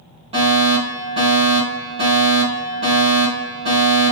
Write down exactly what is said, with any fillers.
(no speech)